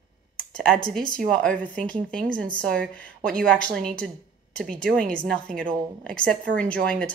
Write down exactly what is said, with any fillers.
To add to this, you are overthinking things, and so what you actually need to, to be doing is nothing at all, except for enjoying the